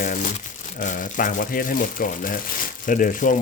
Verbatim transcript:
งานต่างประเทศให้หมดก่อนนะฮะแล้วเดี๋ยวช่วง